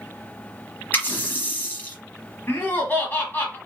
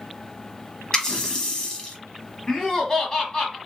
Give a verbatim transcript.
(no speech)